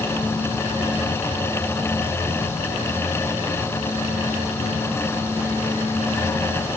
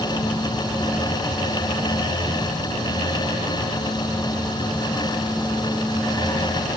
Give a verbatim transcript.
(no speech)